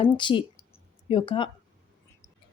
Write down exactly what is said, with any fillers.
మంచి యొక్క